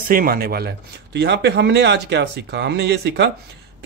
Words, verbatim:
Same आने वाला है। तो यहाँ पे हमने आज क्या सीखा, हमने ये सीखा